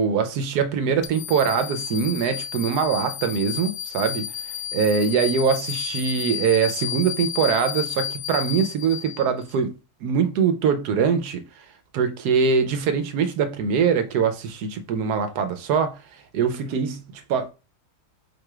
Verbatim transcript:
Eu assisti a primeira temporada, assim, né? Tipo, numa lata mesmo, sabe? É, e aí eu assisti é, a segunda temporada, só que pra mim a segunda temporada foi muito torturante, porque diferentemente da primeira, que eu assisti, tipo, numa lapada só, eu fiquei, tipo,